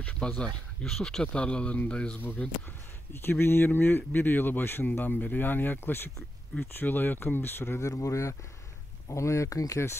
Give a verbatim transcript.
Pazar Yusufça tarlalarındayız bugün. iki bin yirmi bir yılı başından beri, yani yaklaşık üç yıla yakın bir süredir buraya ona yakın kez